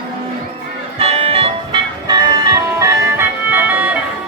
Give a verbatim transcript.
(no speech)